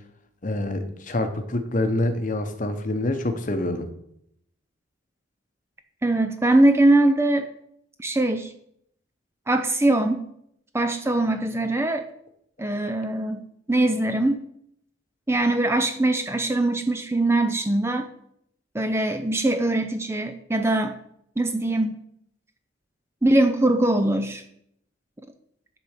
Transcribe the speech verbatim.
e, çarpıklıklarını yansıtan filmleri çok seviyorum. Evet, ben de genelde şey, aksiyon başta olmak üzere e, ne izlerim? Yani böyle aşk meşk aşırı mıç mıç filmler dışında böyle bir şey öğretici ya da nasıl diyeyim, bilim kurgu olur.